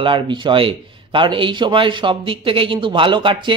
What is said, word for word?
বলার বিষয়ে, কারণ এই সময় সব দিক থেকে কিন্তু ভালো কাটছে।